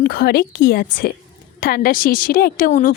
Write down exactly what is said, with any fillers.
ঘরে কি আছে। ঠান্ডা শিরশিরে একটা অনুভূতি